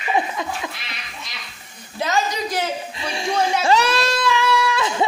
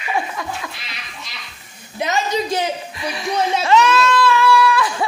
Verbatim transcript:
That's you get for doing that.